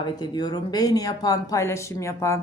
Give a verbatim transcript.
davet ediyorum. Beğeni yapan, paylaşım yapan,